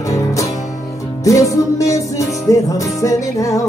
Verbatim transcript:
There's a message that I'm sending out.